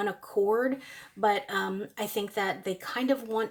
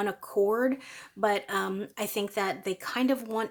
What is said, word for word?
on accord, but um, I think that they kind of want